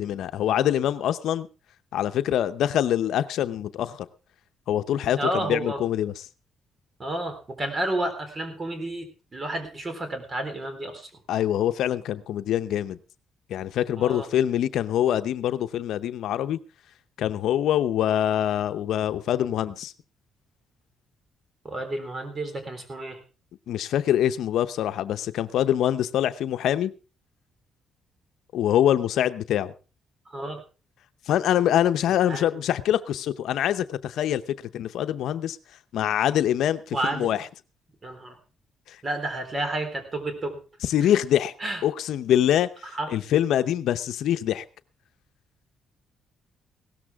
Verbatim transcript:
منها. هو عادل امام اصلا على فكره دخل للاكشن متاخر، هو طول حياته كان اه بيعمل هو كوميدي بس. اه وكان اروق افلام كوميدي الواحد يشوفها كانت بتاع عادل امام دي اصلا. ايوه هو فعلا كان كوميديان جامد. يعني فاكر برضه اه فيلم ليه كان هو قديم، برضه فيلم قديم عربي، كان هو و... و... وفؤاد المهندس. فؤاد المهندس ده كان اسمه ايه؟ مش فاكر اسمه بقى بصراحة، بس كان فؤاد المهندس طالع فيه محامي وهو المساعد بتاعه. اه فانا انا انا مش عارف، انا مش مش هحكي لك قصته، انا عايزك تتخيل فكرة ان فؤاد المهندس مع عادل امام في فيلم وعادل، واحد. يا نهار، لا ده هتلاقي حاجه كانت توب التوب. صريخ ضحك اقسم بالله. ح- الفيلم قديم بس صريخ ضحك.